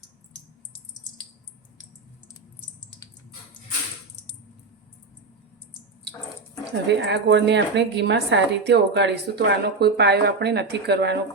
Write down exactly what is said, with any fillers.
હવે આ ગોળને આપણે ઘીમાં સારી રીતે ઓગાળીશું. તો આનો કોઈ પાયો આપણે નથી કરવાનો.